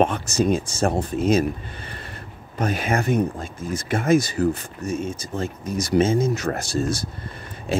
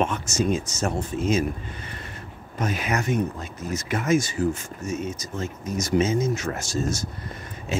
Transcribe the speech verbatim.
boxing itself in by having like these guys who, it's like these men in dresses, and